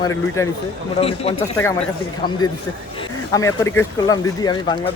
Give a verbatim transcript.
আমার লুইটা নিছে মোটামুটি পঞ্চাশ টাকা আমার কাছ থেকে খাম দিয়ে দিচ্ছে। আমি এত রিকোয়েস্ট করলাম দিদি আমি বাংলাদেশ